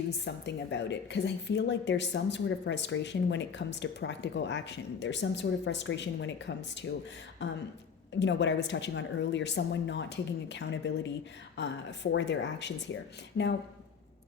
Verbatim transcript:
do something about it, because I feel like there's some sort of frustration when it comes to practical action. There's some sort of frustration when it comes to um, you know, what I was touching on earlier, someone not taking accountability uh, for their actions here. Now,